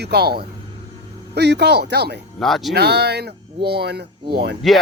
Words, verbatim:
You calling? Who you calling? Tell me. Not you. nine one one. Yeah.